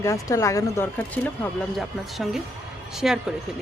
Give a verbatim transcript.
গাছটা লাগানো দরকার ছিল, ভাবলাম যে আপনাদের সঙ্গে শেয়ার করে ফেলি।